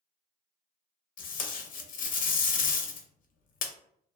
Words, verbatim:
(no speech)